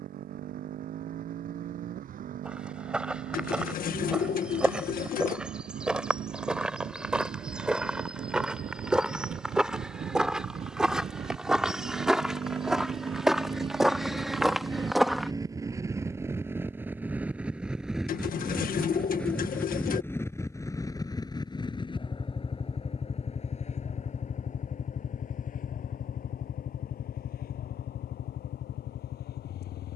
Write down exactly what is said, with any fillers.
(no speech)